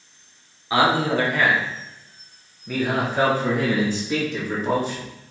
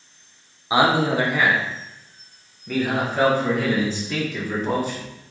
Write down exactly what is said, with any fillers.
On the other hand, Midha felt for him an instinctive repulsion.